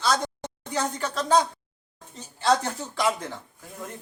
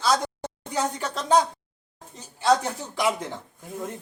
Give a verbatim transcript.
आज ऐतिहासिक का करना, ऐतिहासिक को काट देना।